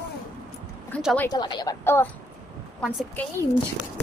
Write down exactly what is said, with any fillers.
Kan cowok itu lah kayak kan. Oh, one second.